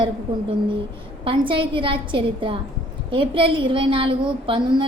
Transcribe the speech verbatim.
జరుపుకుంటుంది. పంచాయతీరాజ్ చరిత్ర. ఏప్రిల్ ఇరవై నాలుగు పంతొమ్మిది